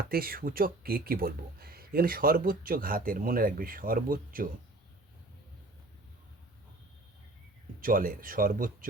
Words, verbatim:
ঘাতের সূচককে কি বলবো? এখানে সর্বোচ্চ ঘাতের, মনে রাখবে সর্বোচ্চ চলের, সর্বোচ্চ